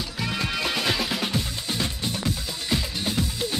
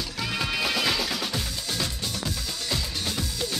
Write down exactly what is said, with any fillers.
(no speech)